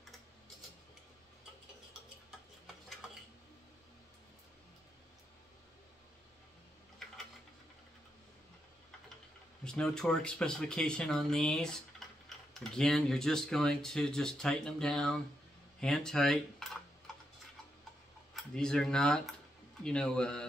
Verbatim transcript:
There's no torque specification on these. Again, you're just going to just tighten them down, hand tight. These are not, you know, uh,